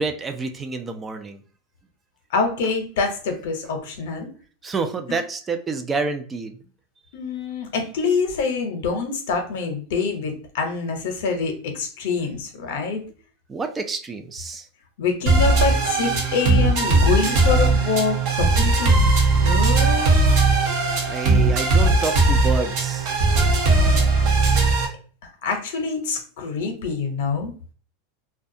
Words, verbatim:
regret everything in the morning. Okay, that step is optional. So that step is guaranteed. Mm, at least I don't start my day with unnecessary extremes, right? What extremes? Waking up at six a m, going for a walk, talking to birds. I I don't talk to birds. Actually, it's creepy, you know.